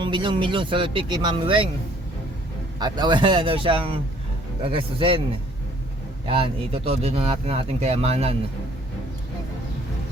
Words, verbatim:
Milyong-milyon sa lapi kay Mami Weng. At wala daw siyang gagastusin. Yan, itutudo na natin ang ating kayamanan.